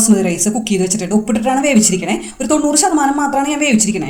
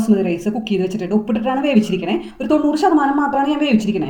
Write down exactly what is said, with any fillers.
Basmati rice cook ചെയ്ത് വെച്ചിട്ടുണ്ട്. ഉപ്പിട്ടിട്ടാണ് വേവിച്ചിരിക്കണേ. ഒരു തൊണ്ണൂറ് ശതമാനം മാത്രമാണ് ഞാൻ വേവിച്ചിരിക്കണേ.